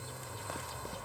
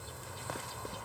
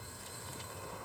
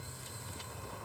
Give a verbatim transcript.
(no speech)